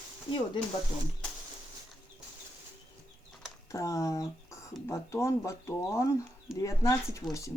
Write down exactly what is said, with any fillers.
І один батон. Так, батон, батон. дев'ятнадцять вісім.